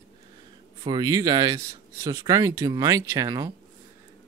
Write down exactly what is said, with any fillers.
for you guys subscribing to my channel